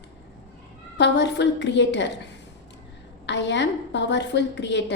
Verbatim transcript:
Powerful creator. I am powerful creator.